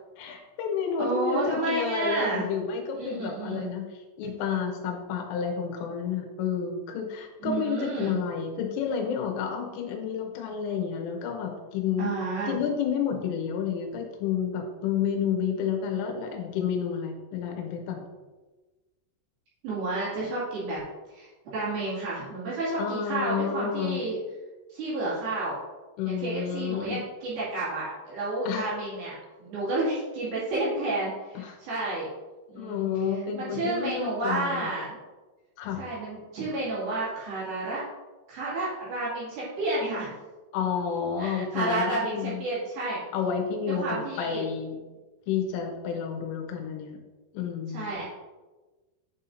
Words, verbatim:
เป็นเมนูอ๋อที่ไม่รู้จะทำไมกินอะไรอ่ะหรือหรือไม่ก็อืเป็นแบบมอืมอืมอะไรนะอีปลาซับปลาอะไรของเขานั่นน่ะเออคืออืก็ไม่รู้จะกินอะไรมคือคิดอะไรไม่ออกก็เอากินอันนี้แล้วกันอะไรอย่างเงี้ยแล้วก็แบบกินอ่กินก็ากินไม่หมดอยู่แล้วอะไรเงี้ยก็กินแบบเออเมนูนี้ไปแล้วกันแล้วแล้วแอมกินเมนูอะไรเวลาแอมไปต่างหนูอะจะชอบกินแบบราเมงค่ะหนูไม่ค่อยชออ๋อบกินข้าวด้วยความที่ขี้เบื่อข้าวอือย่าง เค เอฟ ซี หนูก็ยังมกินแต่กลับอ่ะแล้วราเมงเนี่ยหนูก็เลยกินเป็นเส้นแทนใช่อือ๋อมเป็นมันชื่อคนที่เมนูว่า เลือกเลยใช่ค่ะมันชื่อเมนูว่าคาราระคาระราเมงแชมเปี้ยนค่ะอ๋อโอเคคาระราเมงแชมเปี้ยนใช่เอาไว้พี่มีด้วยความที่โอกาสไปพี่จะไปลองดูแล้วกันอันเนี้ยอืมใช่